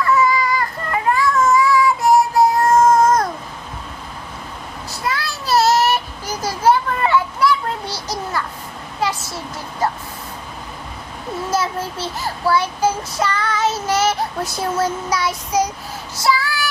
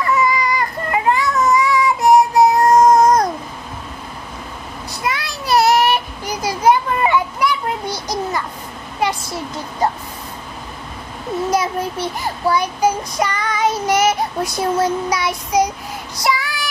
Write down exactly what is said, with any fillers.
Never be white and shiny, wishing when nice and shiny.